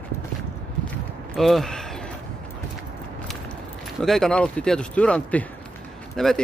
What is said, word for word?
Öö, no keikan aloitti tietysti Tyrantti. Ne veti